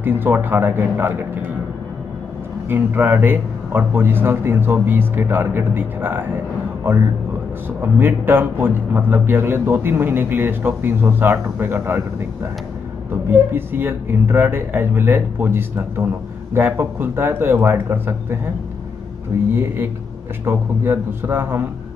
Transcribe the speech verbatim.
तीन सौ अठारह के टारगेट के लिए, इंट्राडे और पोजिशनल तीन सौ बीस के टारगेट दिख रहा है, और मिड टर्म मतलब कि अगले दो तीन महीने के लिए स्टॉक तीन सौ साठ रुपये का टारगेट दिखता है। तो BPCL intraday as well as positional दोनों गैप अप खुलता है तो अवॉइड कर सकते हैं। तो ये एक स्टॉक हो गया। दूसरा हम